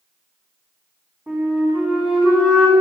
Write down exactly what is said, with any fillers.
(no speech)